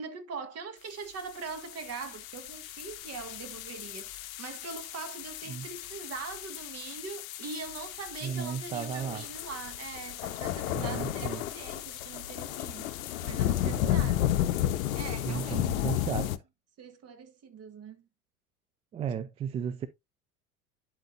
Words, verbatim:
da pipoca. Eu não fiquei chateada por ela ter pegado, porque eu confio que ela devolveria. Mas pelo fato de eu ter precisado do milho e eu não saber que eu não teria meu lá. milho lá. É, se eu tivesse precisado, eu teria consciência que eu não teria milho. Mas não tinha precisado. É, realmente. Chateado. Ser esclarecidas, né? É, precisa ser